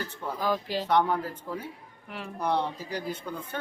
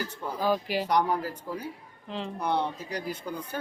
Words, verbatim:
తెచ్చుకోవాలి సామాన్ తెచ్చుకొని టికెట్ తీసుకొని వస్తే